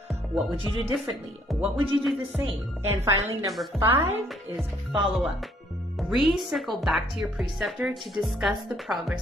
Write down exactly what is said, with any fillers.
What would you do differently? What would you do the same? And finally, number five is follow up. Recircle back to your preceptor to discuss the progress